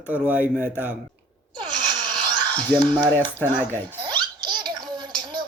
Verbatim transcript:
ጥሩ አይመጣም። ጀማሪ አስተናጋጅ